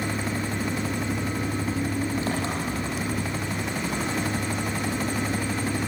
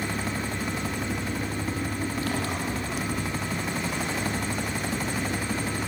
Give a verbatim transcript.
(no speech)